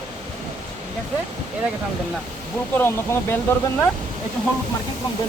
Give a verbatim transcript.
ঠিক আছে, এর আগে থামবেন না, ভুল করে অন্য কোনো বেল ধরবেন না, এই যে হলুদ মার্কিং কোন বেল